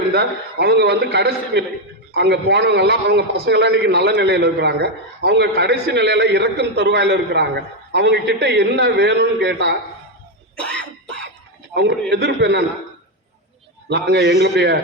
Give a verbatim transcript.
அவங்க வந்து கடைசி நிலை, அங்கே போனவங்கெல்லாம் அவங்க பசங்கள்லாம் இன்னைக்கு நல்ல நிலையில் இருக்கிறாங்க. அவங்க கடைசி நிலையில் இறக்கும் தருவாயில் இருக்கிறாங்க. அவங்க கிட்ட என்ன வேணும்னு கேட்டால் அவங்களுடைய எதிர்ப்பு என்னன்னா, நாங்கள் எங்களுடைய